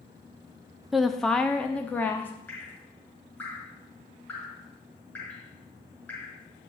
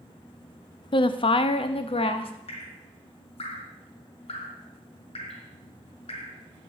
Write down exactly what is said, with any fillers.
So the fire in the grass